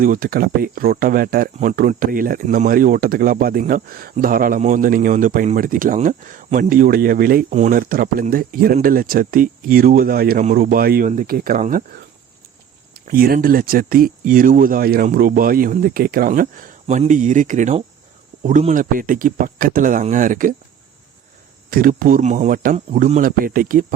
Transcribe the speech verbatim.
ஒத்து கலப்பை, ரோட்டாவேட்டர் மற்றும் ட்ரெய்லர் இந்த மாதிரி ஓட்டத்துக்கெல்லாம் பார்த்தீங்கன்னா தாராளமாக வந்து நீங்கள் வந்து பயன்படுத்திக்கலாங்க. வண்டியுடைய விலை ஓனர் தரப்புலேருந்து இரண்டு லட்சத்தி இருபதாயிரம் ரூபாய் வந்து கேட்குறாங்க. இரண்டு லட்சத்தி இருபதாயிரம் ரூபாய் வந்து கேட்குறாங்க. வண்டி இருக்கிற இடம் உடுமலைப்பேட்டைக்கு பக்கத்தில் தாங்க இருக்குது. திருப்பூர் மாவட்டம் உடுமலைப்பேட்டைக்கு